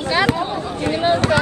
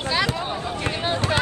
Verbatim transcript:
Ini mau